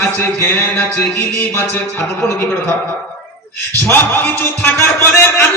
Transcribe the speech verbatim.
আছে, জ্ঞান আছে, ইলম আছে, আর কোনো কি করে থাক সবকিছু থাকার পরে